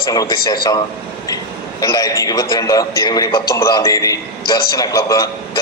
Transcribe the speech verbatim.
വർഷങ്ങൾക്ക് ശേഷം രണ്ടായിരത്തി ഇരുപത്തിരണ്ട് ജനുവരി പത്തൊമ്പതാം തീയതി ദർശന ക്ലബ്ബ്